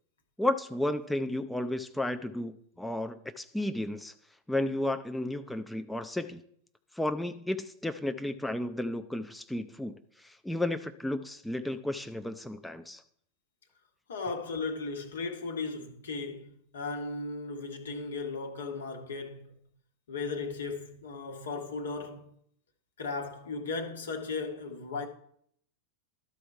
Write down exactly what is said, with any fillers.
What's one thing you always try to do or experience when you are in a new country or city? For me, it's definitely trying the local street food, even if it looks little questionable sometimes. Oh, absolutely. Street food is key, and visiting a local market, whether it's a f- uh, for food or craft, you get such a wide